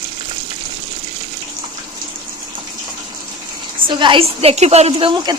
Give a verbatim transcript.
so guys देखि पारुथिबे मु के